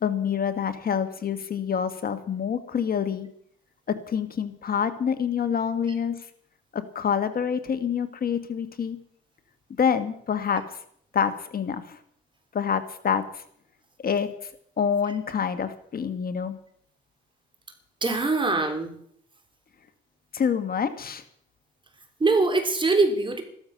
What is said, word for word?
A mirror that helps you see yourself more clearly, a thinking partner in your loneliness, a collaborator in your creativity, then perhaps that's enough. Perhaps that's its own kind of being, you know. Damn. Too much? No, it's really beautiful.